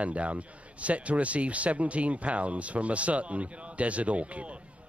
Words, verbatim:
down, set to receive seventeen pounds from a certain desert orchid.